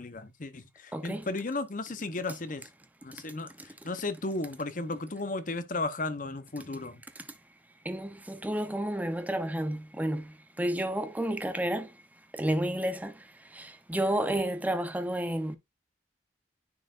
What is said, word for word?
Sí. Okay. Pero yo no, no sé si quiero hacer eso. No sé, no, no sé tú, por ejemplo, tú cómo te ves trabajando en un futuro. En un futuro, ¿cómo me veo trabajando? Bueno, pues yo con mi carrera de lengua inglesa, yo he trabajado en